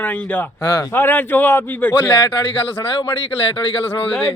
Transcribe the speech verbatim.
ਸਾਰਿਆਂ ਚੋਂ ਆਪ ਹੀ ਬੈਠੇ। ਉਹ ਲਾਈਟ ਵਾਲੀ ਗੱਲ ਸੁਣਾਓ ਮਾੜੀ, ਇੱਕ ਲਾਈਟ ਵਾਲੀ ਗੱਲ ਸੁਣਾਉਂਦੇ ਨੇ।